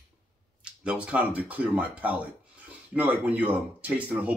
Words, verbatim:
That was kind of to clear my palate. You know, like when you um tasting a whole